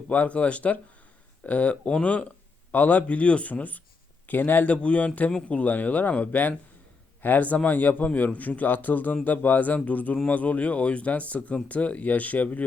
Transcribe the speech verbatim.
arkadaşlar e, onu alabiliyorsunuz. Genelde bu yöntemi kullanıyorlar ama ben her zaman yapamıyorum. Çünkü atıldığında bazen durdurulmaz oluyor. O yüzden sıkıntı yaşayabiliyorum.